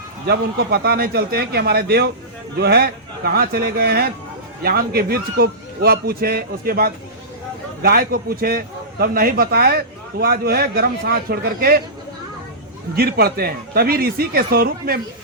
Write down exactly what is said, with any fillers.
जब उनको पता नहीं चलते हैं कि हमारे देव जो है कहाँ चले गए हैं, यहाँ के वृक्ष को वह पूछे, उसके बाद गाय को पूछे, तब नहीं बताए तो वह जो है गर्म सांस छोड़ करके गिर पड़ते हैं। तभी ऋषि के स्वरूप में